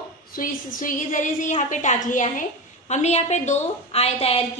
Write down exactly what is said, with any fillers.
सुई सुई के जरिए से यहाँ पे टाक लिया है। हमने यहाँ पे दो आए तैयार